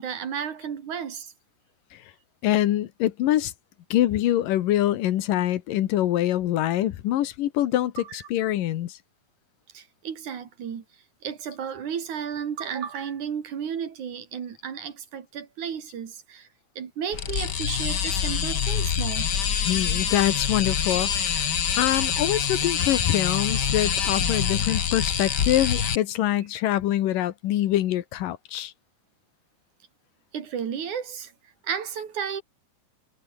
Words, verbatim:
the American West. And it must give you a real insight into a way of life most people don't experience. Exactly. It's about resilience and finding community in unexpected places. It makes me appreciate the simple things more. Mm, that's wonderful. I'm always looking for films that offer a different perspective. It's like traveling without leaving your couch. It really is. And sometimes